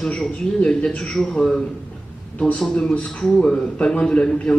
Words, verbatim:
Aujourd'hui, il y a toujours, euh, dans le centre de Moscou, euh, pas loin de la Loubianka,